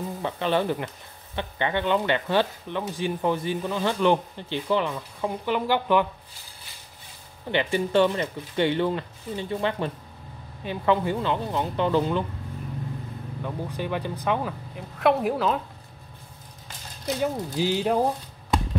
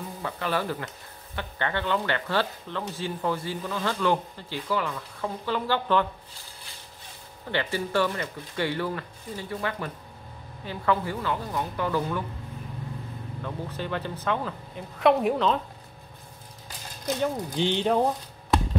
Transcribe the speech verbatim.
bật cá lớn được nè. Tất cả các lóng đẹp hết, lóng zin for zin của nó hết luôn, nó chỉ có là không có lóng góc thôi. Nó đẹp tinh tơm, nó đẹp cực kỳ luôn nè. Nên chú bác mình em không hiểu nổi cái ngọn to đùng luôn. Độ bu xe ba trăm sáu mươi nè, em không hiểu nổi cái giống gì đâu á.